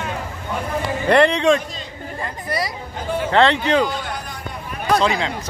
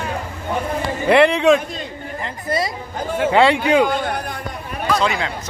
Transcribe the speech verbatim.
Very good. Thank you. Sorry, ma'am.